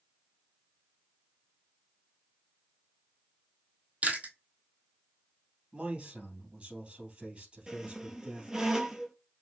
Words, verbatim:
My son was also face to face with death.